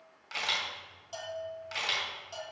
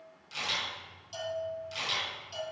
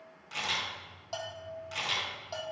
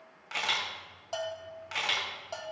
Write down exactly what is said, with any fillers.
(no speech)